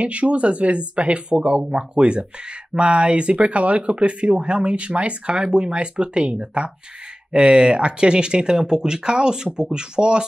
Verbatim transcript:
A gente usa às vezes para refogar alguma coisa, mas hipercalórico eu prefiro realmente mais carbo e mais proteína, tá? É, aqui a gente tem também um pouco de cálcio, um pouco de fósforo.